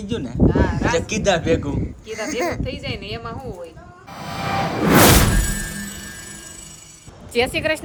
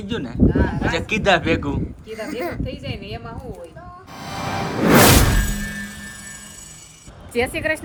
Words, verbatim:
બીજું ને જે કીધા ભેગું કીધા ભેગું થઈ જાય ને એમાં શું હોય. જય શ્રી કૃષ્ણ.